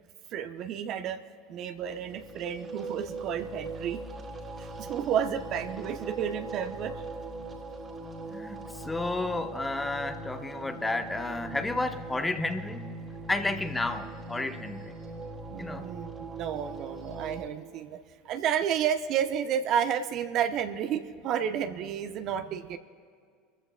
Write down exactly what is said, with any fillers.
fr- he had a neighbor and a friend who was called Henry, who was a penguin. Do you remember? So, uh, talking about that, uh, have you watched Horrid Henry? I like it now, Horrid Henry. You know, Mm, no, no, no. I haven't seen that. And then, yeah, yes, yes, yes, yes. I have seen that Henry, horrid Henry is a naughty kid.